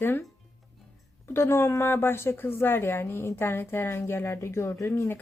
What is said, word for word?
çektim. Bu da normal başka kızlar, yani internette herhangi yerlerde gördüğüm yine